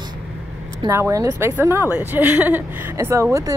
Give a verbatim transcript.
now we're in the space of knowledge. And so with this